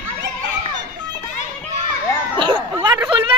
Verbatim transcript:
wonderful